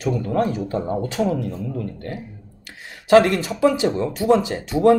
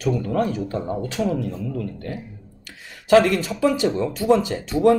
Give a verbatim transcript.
적은 돈 아니죠? 오 달러. 오천 원이 넘는 돈인데. 자, 이게 첫 번째고요. 두 번째. 두 번째